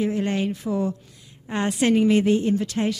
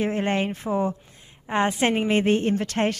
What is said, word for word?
you, Elaine, for uh, sending me the invitation.